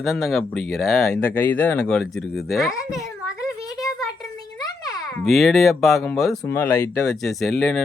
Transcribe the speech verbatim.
இதான் தாங்க பிடிக்கிற இந்த கை தான் எனக்கு வலிச்சிருக்குது. வீடியோ பார்க்கும்போது சும்மா லைட்டாக வச்சு செல்லு